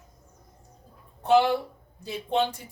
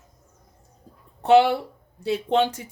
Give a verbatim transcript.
call the quantity